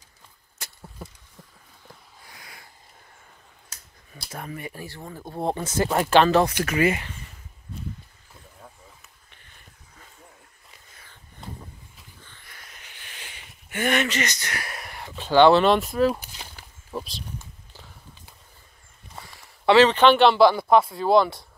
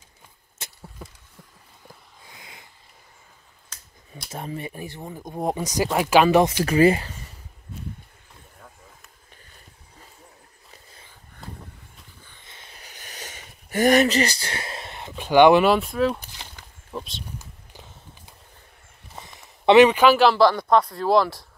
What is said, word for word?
Dan making his own little walking stick like Gandalf the Grey. And I'm just ploughing on through. Oops. I mean, we can go back in the path if you want.